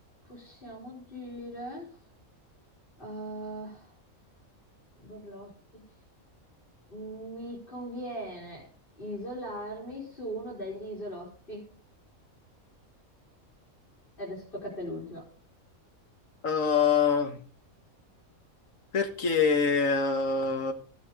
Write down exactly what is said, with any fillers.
possiamo dire uh, mi conviene isolarmi su uno degli isolotti. E adesso tocca a te l'ultimo. Uh, perché uh,